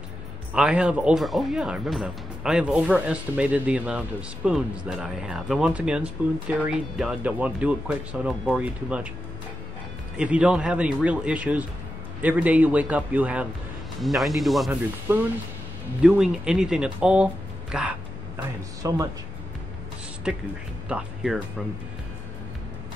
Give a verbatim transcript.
I have over... Oh, yeah, I remember now. I have overestimated the amount of spoons that I have. And once again, spoon theory, I don't want to do it quick so I don't bore you too much. If you don't have any real issues, every day you wake up you have ninety to one hundred spoons. Doing anything at all, God, I have so much sticky stuff here from